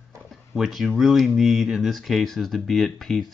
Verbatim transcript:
What you really need in this case is to be at P